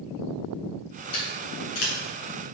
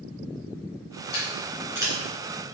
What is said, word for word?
(no speech)